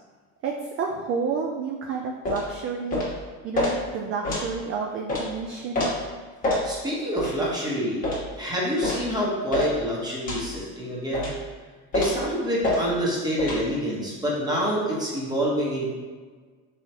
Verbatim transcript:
It's a whole new kind of luxury, you know, the luxury of information. Speaking of luxury, have you seen how quiet luxury is shifting again? It started with understated elegance, but now it's evolving